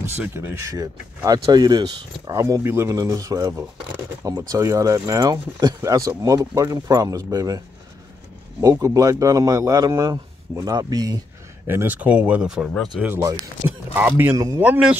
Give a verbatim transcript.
I'm sick of this shit. I tell you this, I won't be living in this forever. I'm gonna tell y'all that now. That's a motherfucking promise, baby. Mocha Black Dynamite Latimer will not be in this cold weather for the rest of his life. I'll be in the warmness